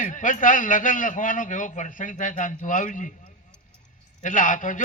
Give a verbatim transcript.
પણ તારે લગ્ન લખવાનો કેવો પ્રસંગ થાય તાન તું આવજી એટલે આ તો